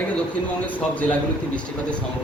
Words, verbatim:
দক্ষিণবঙ্গের সব জেলাগুলিতে বৃষ্টিপাতের সম্ভাবনা